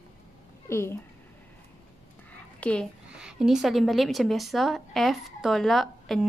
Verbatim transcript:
A. Okey. Ini salin balik macam biasa. F tolak enam